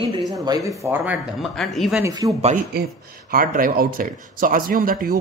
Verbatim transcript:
main reason why we format them. And even if you buy a hard drive outside, so assume that you